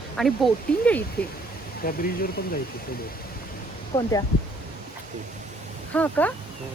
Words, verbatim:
आणि बोटिंग आहे इथे. त्या ब्रिजवर पण जायचं. कोणत्या? हा का?